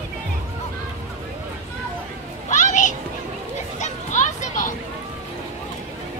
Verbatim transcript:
Bobby, this is impossible.